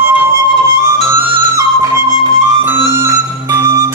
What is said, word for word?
(no speech)